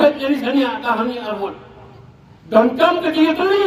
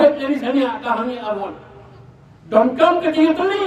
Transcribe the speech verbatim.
Dari sana ada hani arwan. Dongkam kecil tu ni.